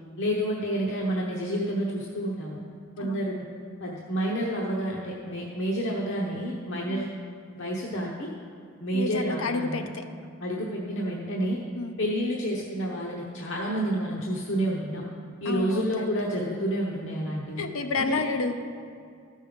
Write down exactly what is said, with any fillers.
లేదు అంటే గనక మన నిజ జీవితంలో చూస్తూ ఉంటాము. కొందరు పద్ మైనర్ అవ్వగా అంటే మే మేజర్ అవ్వగానే మైనర్ వయసు దాటి మేజర్ మేజర్‌లోకి అడుగు అవ్వగానే పెడితే. అడుగుపెట్టిన వెంటనే హ్మ్. పెళ్ళిళ్ళు చేసుకున్న వాళ్ళని చాలా మందిని మనం చూస్తూనే ఉంటున్నాం. ఈ అవునవును. రోజుల్లో కూడా కరెక్టే. జరుగుతూనే ఉంటున్నాయి అలాంటివి. అంటే ఇప్పుడన్నావు జూడు